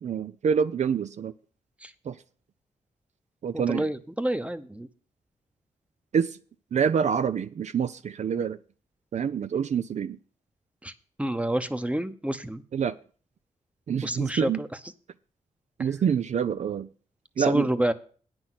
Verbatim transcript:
آه، فيل اب جامده الصراحه، تحفه. وطنيه. وطنيه وطنيه عادي. اسم رابر عربي مش مصري، خلي بالك، فاهم؟ ما تقولش مصريين. ما هوش مصريين. مسلم. لا مش مسلم مش مسلم. رابر. مسلم مش رابر، اه. لا صابر م- الرباعي.